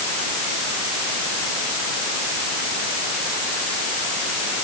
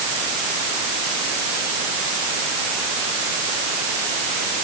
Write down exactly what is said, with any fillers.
(no speech)